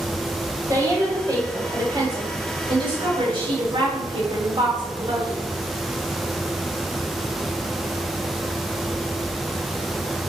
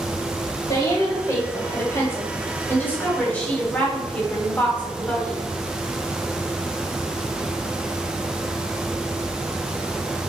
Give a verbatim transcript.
Diana the faithful had a pencil and discovered a sheet of wrapping paper in the box of the buggy.